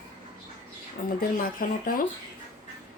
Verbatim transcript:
আমাদের মাখানোটা